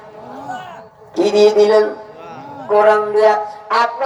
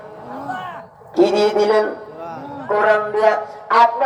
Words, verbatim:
কি দিয়ে দিলেন? কোরআন দিয়া।